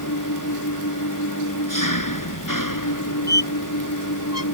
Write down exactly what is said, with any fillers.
(no speech)